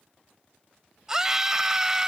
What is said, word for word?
(no speech)